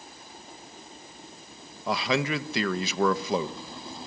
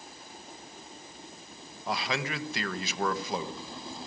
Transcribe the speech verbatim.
A hundred theories were afloat.